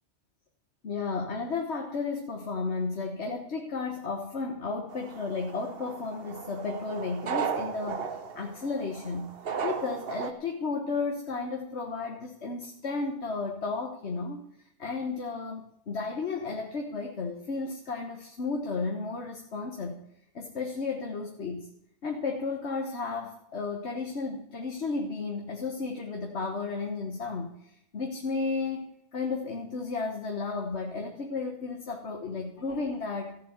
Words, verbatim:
Yeah, another factor is performance. Like electric cars often out petrol, like outperform this uh, petrol vehicles in the acceleration because electric motors kind of provide this instant uh, torque, you know, and uh, driving an electric vehicle feels kind of smoother and more responsive, especially at the low speeds. And petrol cars have uh, traditional traditionally been associated with the power and engine sound, which may kind of enthusiasm the love, but electric vehicles are pro- like proving that